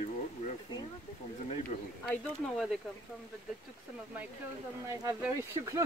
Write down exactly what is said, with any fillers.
We are from, from the neighborhood. I don't know where they come from, but they took some of my clothes and I have very few clothes.